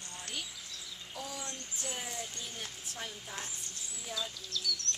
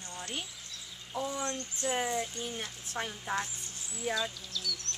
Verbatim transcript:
Januari. Und äh, den zweiunddreißig hier, die